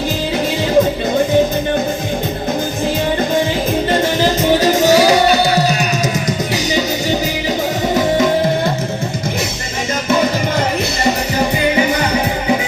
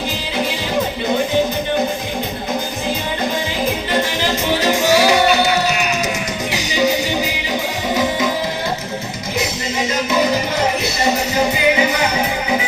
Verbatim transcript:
(no speech)